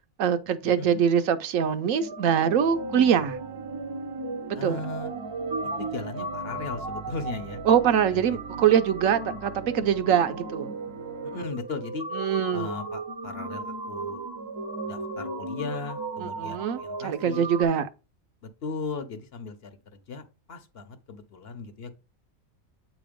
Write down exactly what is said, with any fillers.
Eee, kerja Mhm. jadi resepsionis baru kuliah. Betul? Eee, itu jalannya paralel sebetulnya ya, Oh paralel, jadi gitu. kuliah juga ta ka tapi kerja juga gitu? Mhm, betul. Jadi, Mmm. eee, pa paralel aku daftar kuliah, kemudian Mhm, cari kerja orientasi juga? betul, jadi sambil cari kerja pas banget kebetulan gitu ya